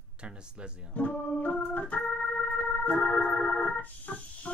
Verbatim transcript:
turn this Leslie on.